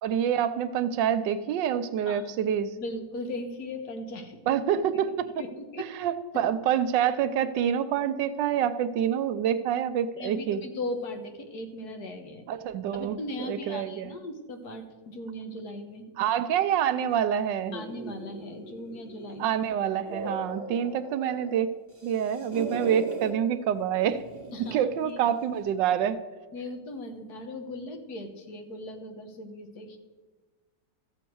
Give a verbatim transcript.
और ये आपने पंचायत देखी है उसमें वेब हाँ, सीरीज? बिल्कुल देखिए पंचायत तो देखी होगी। प- पंचायत का क्या तीनों पार्ट देखा है, या फिर तीनों देखा है, या फिर मैं एक अभी ही? अभी दो पार्ट देखे, एक मेरा रह गया है। अच्छा, दो। अभी तो नया भी एक आ रह रहा है गया। ना उसका पार्ट, जून या जुलाई में। आ गया या आने वाला है? आने वाला है जून या जुलाई में। आने वाला है, हाँ। तीन तक तो मैंने देख लिया है, अभी मैं वेट कर रही हूँ कि कब आए। हाँ क्योंकि वो नहीं, काफी मजेदार है। नहीं वो तो मजेदार है, वो गुल्लक भी अच्छी है, गुल्लक अगर सीरीज देखी।